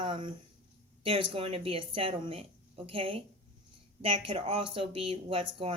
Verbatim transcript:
um, there's going to be a settlement, okay? That could also be what's going